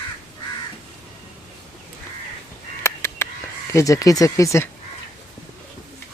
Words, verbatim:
Keja, keja, keja.